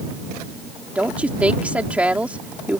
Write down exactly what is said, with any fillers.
"Don't you think," said Traddles, "you